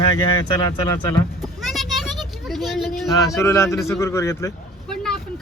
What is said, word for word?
घ्या घ्या चला चला चला हा सुरूला अंतरी सुकर घेतलंय.